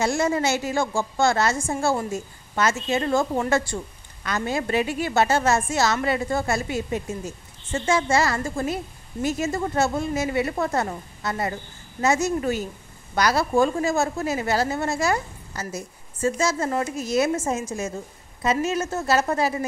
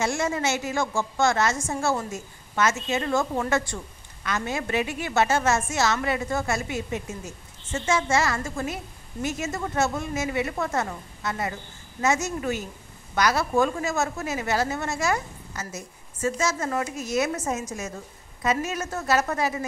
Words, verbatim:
తెల్లని నైటీలో గొప్ప రాజసంగా ఉంది. పాతికేడు లోపు ఉండొచ్చు. ఆమె బ్రెడ్కి బటర్ రాసి ఆమ్లెట్తో కలిపి పెట్టింది. సిద్ధార్థ అందుకుని, మీకెందుకు ట్రబుల్, నేను వెళ్ళిపోతాను అన్నాడు. నథింగ్ డూయింగ్, బాగా కోలుకునే వరకు నేను వెళ్ళనివ్వనగా అంది. సిద్ధార్థ నోటికి ఏమీ సహించలేదు. కన్నీళ్లతో గడప దాటిన